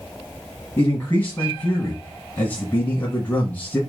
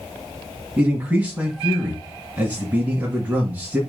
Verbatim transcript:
It increased my fury as the beating of a drum stiffened